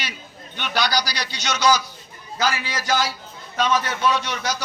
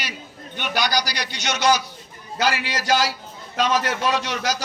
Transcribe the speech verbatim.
ঢাকা থেকে কিশোরগঞ্জ গাড়ি নিয়ে যায়, আমাদের বড়জোর বেতন